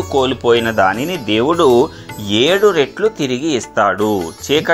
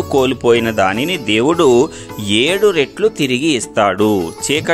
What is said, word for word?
కోల్పోయిన దానిని దేవుడు ఏడు రెట్లు తిరిగి ఇస్తాడు. చీకటి